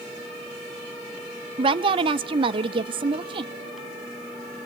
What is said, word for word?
Run down and ask your mother to give us some little cake.